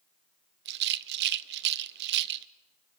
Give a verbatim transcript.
(no speech)